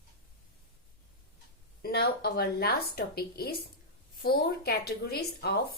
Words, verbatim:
Now our last topic is four categories of